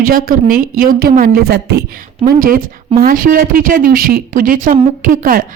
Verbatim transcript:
पूजा करणे योग्य मानले जाते. म्हणजेच महाशिवरात्रीच्या दिवशी पूजेचा मुख्य काळ